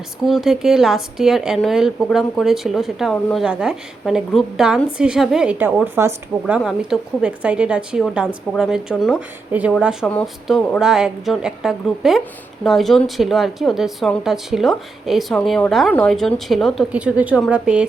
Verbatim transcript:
School থেকে last year annual programme করেছিল, সেটা অন্য জায়গায়, মানে গ্রুপ ডান্স হিসাবে এটা ওর ফার্স্ট প্রোগ্রাম। আমি তো খুব এক্সাইটেড আছি ওর ডান্স প্রোগ্রামের জন্য। এই যে ওরা সমস্ত ওরা একজন একটা গ্রুপে নয়জন ছিল আর কি, ওদের সংটা ছিল, এই সঙ্গে ওরা নয়জন ছিল। তো কিছু কিছু আমরা পেয়েছি